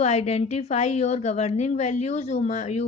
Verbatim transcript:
to identify your governing values. You, you